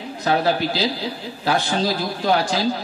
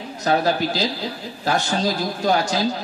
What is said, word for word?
সারদা পীঠের, তার সঙ্গে যুক্ত আছেন